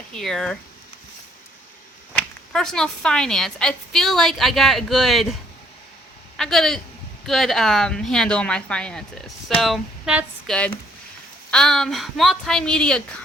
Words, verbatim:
here. Personal finance. I feel like I got a good, I got a good um, handle on my finances, so that's good. Um, multimedia